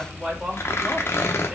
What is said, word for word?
Wipe off the